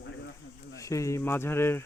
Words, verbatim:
সেই মাজারের